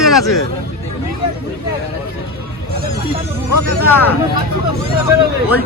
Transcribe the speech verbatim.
আছে ওকে দা